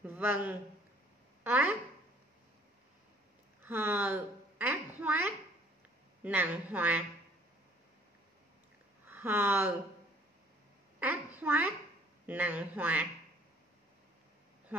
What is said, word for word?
vần oát, hờ ác hoát, nặng hoạt, hờ ác hoát, nặng hoạt.